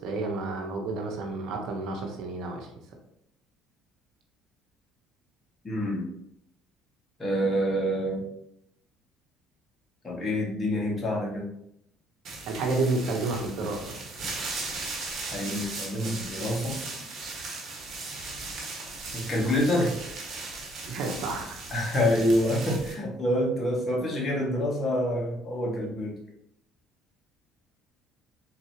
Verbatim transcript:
هي ما- موجودة مثلا من أكتر من عشر سنين أو عشرين سنة. امم آه... طب ايه، اديني اي مساعدة كده. الحاجة دي بنستخدمها في الدراسة. حاجة بنستخدمها في الدراسة. الكالكوليتر. صح. ايوه. انا قلت بس ما فيش غير الدراسة، هو كالكوليتر.